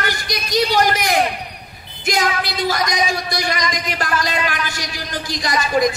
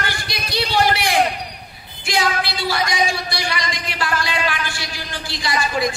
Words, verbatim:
মানুষকে কি বলবেন যে আপনি দু হাজার চোদ্দ সাল থেকে বাংলার মানুষের জন্য কি কাজ করেছেন?